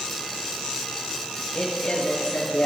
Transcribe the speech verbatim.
It is, it said, yeah.